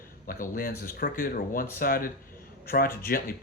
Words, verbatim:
like a lens is crooked or one-sided, try to gently